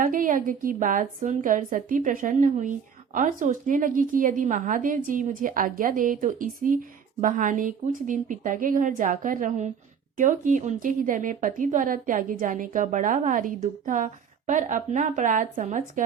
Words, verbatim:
यज्ञ की बात सुनकर सती प्रसन्न हुई और सोचने लगी कि यदि महादेव जी मुझे आज्ञा दे तो इसी बहाने कुछ दिन पिता के घर जाकर रहूं, क्योंकि उनके हृदय में पति द्वारा त्यागे जाने का बड़ा भारी दुख था। पर अपना अपराध समझकर